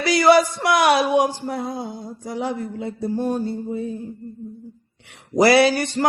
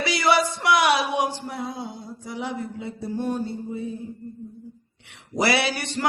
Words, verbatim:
Baby, your smile warms my heart. I love you like the morning rain. When you smile.